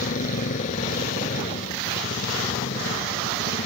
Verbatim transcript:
(no speech)